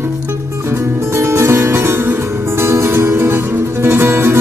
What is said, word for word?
(no speech)